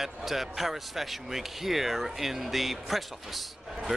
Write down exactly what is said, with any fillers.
At uh, Paris Fashion Week here in the press office.